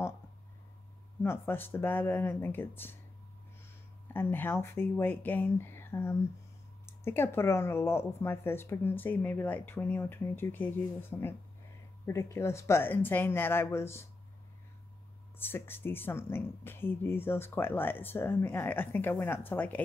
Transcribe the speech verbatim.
I'm not fussed about it. I don't think it's unhealthy weight gain. Um, I think I put on a lot with my first pregnancy, maybe like twenty or twenty-two kgs or something ridiculous. But in saying that, I was sixty something kgs. I was quite light, so I mean, I, I think I went up to like